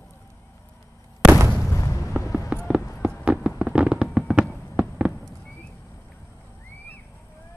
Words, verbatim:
(no speech)